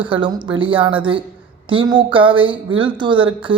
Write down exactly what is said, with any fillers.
வெளியானது. திமுகவை வீழ்த்துவதற்கு